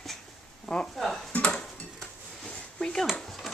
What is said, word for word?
Oh. Where are you going?